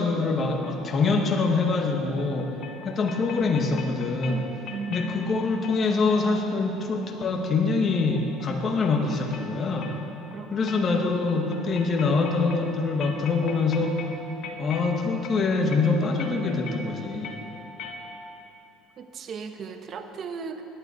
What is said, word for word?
를 막, 막 경연처럼 해가지고 했던 프로그램이 있었거든. 근데 그거를 통해서 사실은 트로트가 굉장히 각광을 받기 시작한 거야. 그래서 나도 그때 이제 나왔던 것들을 막 들어보면서 아, 트로트에 점점 빠져들게 됐던 거지. 그치, 그 트로트